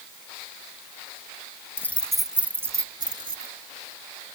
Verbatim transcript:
(no speech)